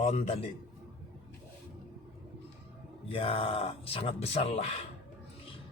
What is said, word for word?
Ondali. Ya sangat besar lah